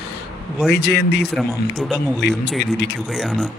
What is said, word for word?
വൈജയന്തി ശ്രമം തുടങ്ങുകയും ചെയ്തിരിക്കുകയാണ്.